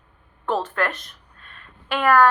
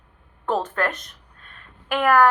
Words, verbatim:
goldfish, and